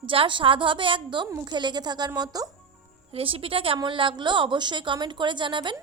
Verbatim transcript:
যার স্বাদ হবে একদম মুখে লেগে থাকার মতো। রেসিপিটা কেমন লাগলো অবশ্যই কমেন্ট করে জানাবেন।